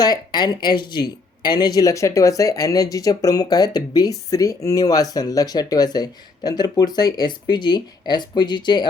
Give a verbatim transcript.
N S G, N S G लक्षात ठेवायचं आहे. एन एस जीचे प्रमुख आहेत बी श्रीनिवासन, लक्षात ठेवायचं आहे. त्यानंतर पुढचं आहे S P G. S P जीचे